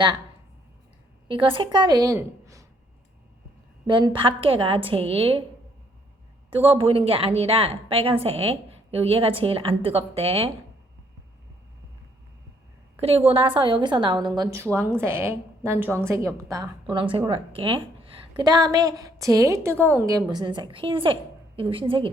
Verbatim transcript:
이거 색깔은 맨 밖에가 제일 뜨거워 보이는 게 아니라 빨간색. 얘가 제일 안 뜨겁대. 그리고 나서 여기서 나오는 건 주황색. 난 주황색이 없다. 노란색으로 할게. 그 다음에 제일 뜨거운 게 무슨 색? 흰색. 이거 흰색이다.